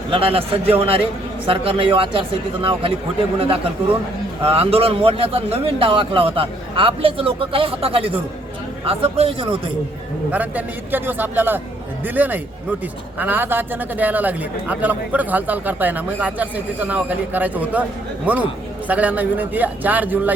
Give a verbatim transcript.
लढायला सज्ज होणारे. सरकारनं या आचारसंहितेचं नावाखाली खोटे गुन्हे दाखल करून आंदोलन मोडण्याचा नवीन डाव आखला होता. आपलेच लोक काय हाताखाली धरू असं प्रयोजन होतंय, कारण त्यांनी इतक्या दिवस आपल्याला दिले नाही नोटीस आणि आज अचानक द्यायला लागली. आपल्याला कुठंच हालचाल करता येणार. मग आचारसंहितेच्या नावाखाली करायचं होतं. म्हणून सगळ्यांना विनंती आहे, चार जूनला